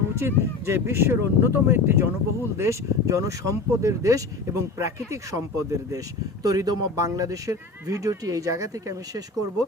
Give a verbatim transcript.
উচিত যে বিশ্বের অন্যতম একটি জনবহুল দেশ, জনসম্পদের দেশ এবং প্রাকৃতিক সম্পদের দেশ। তো রিদম অফ বাংলাদেশের ভিডিওটি এই জায়গা থেকে আমি শেষ করব।